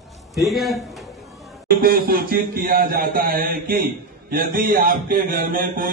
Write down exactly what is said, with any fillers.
ठीक है। को सूचित किया जाता है कि यदि आपके घर में कोई